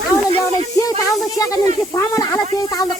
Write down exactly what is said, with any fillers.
आवलं एवढं ते तावलं शेकाने ते सामान आलं ते तावलं